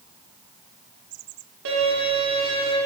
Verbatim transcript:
(no speech)